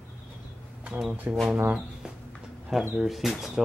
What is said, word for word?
I don't see why not have the receipt still.